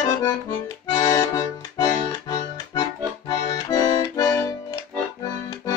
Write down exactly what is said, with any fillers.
(no speech)